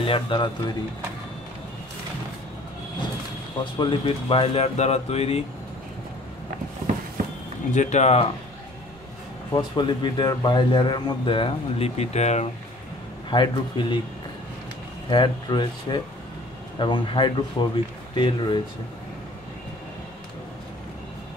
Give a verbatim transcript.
Bilayer দ্বারা তৈরি phospholipid bilayer দ্বারা তৈরি যেটা ফসফোলিপিডের বাইলেয়ারের মধ্যে লিপিডের হাইড্রোফিলিক হেড রয়েছে এবং হাইড্রোফোবিক টেল রয়েছে।